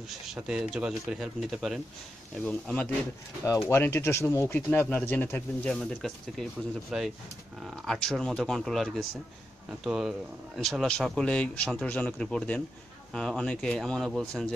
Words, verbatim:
সাথে যোগাযোগ করে হেল্প নিতে পারেন। এবং আমাদের ওয়ারেন্টিটা শুধু মৌখিক না, আপনারা জেনে থাকবেন যে আমাদের কাছ থেকে এই পর্যন্ত প্রায় আটশোর মতো কন্ট্রোলার গেছে। তো ইনশাল্লাহ সকলেই সন্তোষজনক রিপোর্ট দেন। অনেকে এমনও বলছেন যে